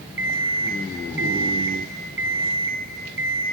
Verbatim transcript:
(no speech)